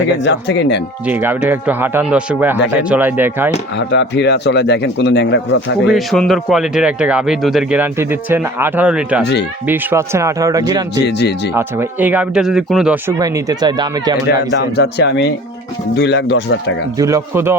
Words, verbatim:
জাত থেকে নেন। জি, গাবিটাকে একটু হাঁটান দর্শক ভাই, হাঁটায় চলাই দেখাই, হাঁটা ফিরা চলাই দেখেন, কোনো ন্যাংরা খোরা থাকে। খুবই সুন্দর কোয়ালিটির একটা গাবি, দুধের গ্যারান্টি দিচ্ছেন আঠারো লিটার। জি, বিশ পাচ্ছেন, আঠারোটা গ্যারান্টি। জি জি জি। আচ্ছা ভাই, এই গাবিটা যদি কোনো দর্শক ভাই নিতে চায় দামে কেমন? দাম যাচ্ছে আমি দুই লাখ দশ হাজার টাকা। দুই লক্ষ দশ